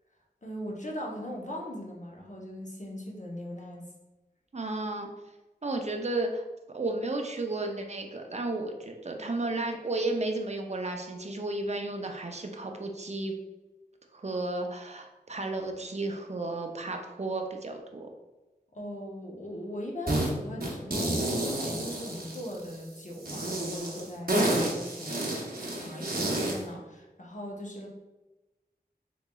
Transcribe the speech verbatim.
嗯，我知道，可能我忘记了嘛，然后就是先去的 New Nice。啊，那我觉得我没有去过那个，但我觉得他们拉我也没怎么用过拉伸。其实我一般用的还是跑步机和爬楼梯和爬坡比较多。哦，我我一般喜欢去那种就是不错的酒吧，然后坐在那里拿一杯电脑，然后就是